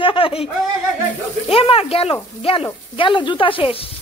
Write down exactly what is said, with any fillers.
এ মা গেল গেল গেল জুতা শেষ।